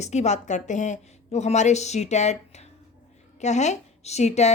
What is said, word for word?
इसकी बात करते हैं जो हमारे सी टेट क्या है सी टेट